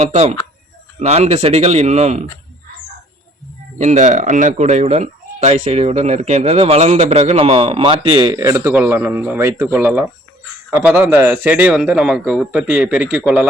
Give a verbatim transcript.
மொத்தம் நான்கு செடிகள் இன்னும் இந்த அன்னக்கூடையுடன் தாய் செடியுடன் இருக்கின்றது. வளர்ந்த பிறகு நம்ம மாற்றி எடுத்துக்கொள்ளலாம், நம்ம வைத்து கொள்ளலாம். அப்போ தான் அந்த செடி வந்து நமக்கு உற்பத்தியை பெருக்கிக் கொள்ளலாம்.